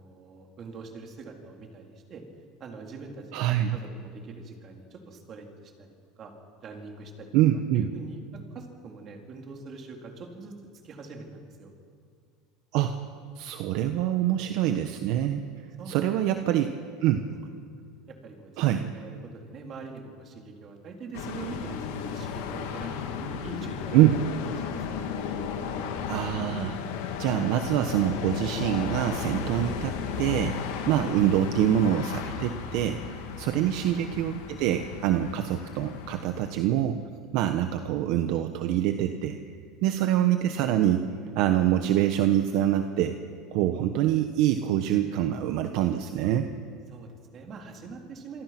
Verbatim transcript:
運動してる姿を見たりして、あの、自分たちが家はい。族のできる時間にちょっとストレッチしたりとか、ランニングしたりうんうとかっていう風ん。に、なんか家族もね、運動する習慣ちょっとずつつき始めたんですよ。あ、それは面白いですね。それはそうなんです。で、やっぱりうん。うん。やっぱりこう自はい。分がやることでね、周りにもこう刺激を与えて、で、それを見て自分も刺激をもらえて、いい循環になってるうん。感じですね。ああ、じゃあ、まずはそのご自身が先頭に立って、まあ、運動っていうものをされてって、それに刺激を受けて、あの、家族の方たちも、まあ、なんかこう運動を取り入れてって、で、それを見てさらに、あの、モチベーションに繋がって、こうほんとにいい好循環が生まれたんですね。そうですね。まあ、始まってしまえ